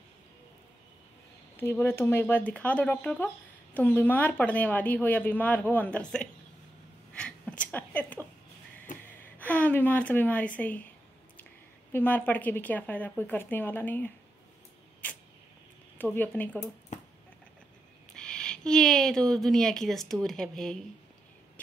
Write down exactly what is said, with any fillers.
तो ये बोले तुम एक बार दिखा दो डॉक्टर को, तुम बीमार पड़ने वाली हो या बीमार हो अंदर से। अच्छा है तो हाँ, बीमार तो बीमारी से ही, बीमार पड़ के भी क्या फ़ायदा, कोई करने वाला नहीं है, तो भी अपने करो। ये तो दुनिया की दस्तूर है भाई।